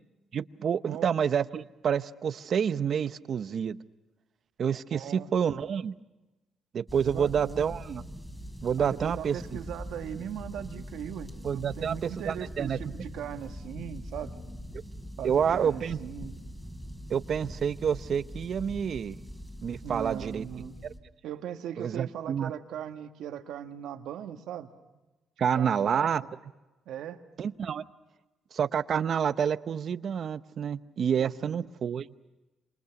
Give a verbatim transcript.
De po... Então, mas é, parece que ficou seis meses cozido. Eu esqueci foi o nome. Depois eu vou dar até uma, vou dar até uma pesquisa. pesquisada aí, me manda a dica aí, ué. Vou dar até uma pesquisada na internet. Tipo de carne assim, sabe? Eu, eu, eu, pense, assim. eu pensei que você que ia me, me falar não, direito. Não. Eu pensei que você ia falar que era carne, que era carne na banha, sabe? Carne na lata? É. Então, só que a carne na lata ela é cozida antes, né? E essa não foi.